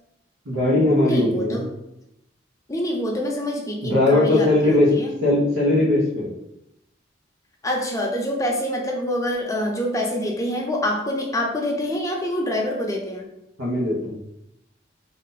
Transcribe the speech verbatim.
गाड़ी हमारी नहीं वो होगी तो, भाई। नहीं नहीं, वो तो मैं समझ गई कि ड्राइवर गाड़ी तो आपकी सैलरी बेस होती है। सैल, सैलरी बेस पे। अच्छा, तो जो पैसे मतलब वो अगर अ, जो पैसे देते हैं वो आपको नहीं, आपको देते हैं या फिर वो ड्राइवर को देते हैं? हमें देते हैं।